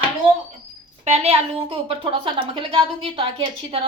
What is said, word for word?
आलू पहले आलूओं के ऊपर थोड़ा सा नमक लगा दूंगी ताकि अच्छी तरह